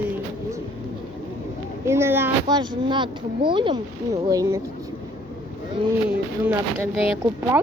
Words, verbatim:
Іноді також над болем, ой, над, над деяку правду.